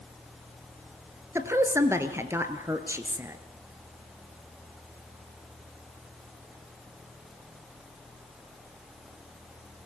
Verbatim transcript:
Suppose somebody had gotten hurt, she said.